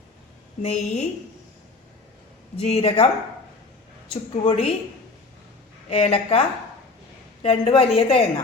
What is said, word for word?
നെയ്യ്, ജീരകം, ചുക്കുപൊടി, ഏലക്ക, രണ്ട് വലിയ തേങ്ങ.